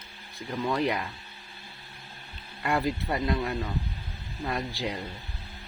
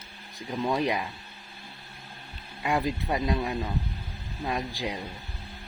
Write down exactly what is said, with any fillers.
Si Gamoya, avid fan ng ano, mag-gel.